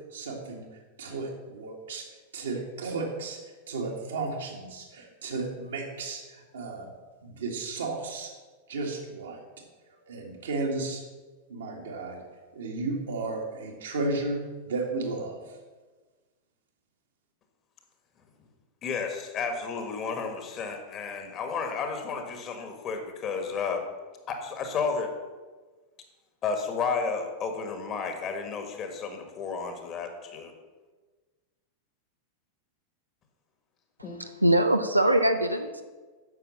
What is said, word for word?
something till it works, till it clicks, till it functions, till it makes uh, this sauce just right. And Candace, my God, you are a treasure that we love. Yes, absolutely, one hundred percent. And I want to, I just want to do something real quick because uh, I, I saw that uh, Soraya opened her mic. I didn't know she had something to pour onto that too. No, sorry, I didn't.